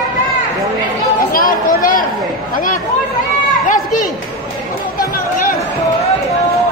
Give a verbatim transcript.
Pasar, corner. Angat. Yes, Gi.